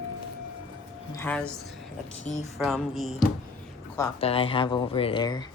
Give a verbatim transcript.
It has a key from the clock that I have over there.